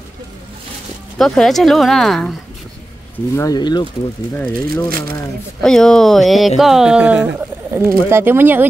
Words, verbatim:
có khởi chơi luôn à thì nó vậy lúc của thì nó vậy luôn à ôi dồi có tại tôi mới nhớ